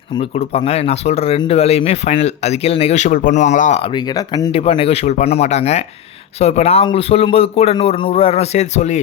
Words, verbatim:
நம்மளுக்கு கொடுப்பாங்க. நான் சொல்கிற ரெண்டு வேலையுமே ஃபைனல். அது கீழே நெகோஷியபிள் பண்ணுவாங்களா அப்படின்னு கேட்டால் கண்டிப்பாக நெகோஷியபிள் பண்ண மாட்டாங்க. ஸோ இப்போ நான் உங்களுக்கு சொல்லும்போது கூட இன்னும் ஒரு நூறுரூவா சேர்த்து சொல்லி